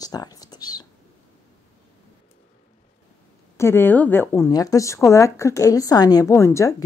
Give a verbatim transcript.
tariftir. Tereyağı ve unu yaklaşık olarak kırk elli saniye boyunca